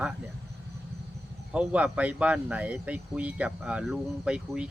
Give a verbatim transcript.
ระเนี่ยเพราะว่าไปบ้านไหนไปคุยกับลุงไปคุย